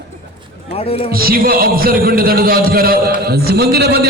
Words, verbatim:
Shiva observe ಗೊಂಡ ತಂಡದ ಅಧಿಕಾರ ಮುಂದಿನ ಪಂದ್ಯ